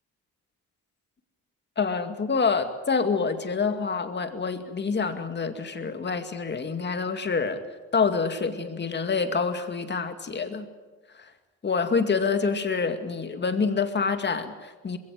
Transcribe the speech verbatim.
呃，不过在我觉得话，我我理想中的就是外星人应该都是道德水平比人类高出一大截的。我会觉得就是你文明的发展，你